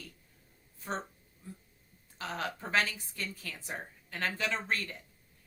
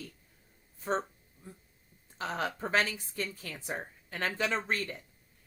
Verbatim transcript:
for uh, preventing skin cancer. And I'm going to read it.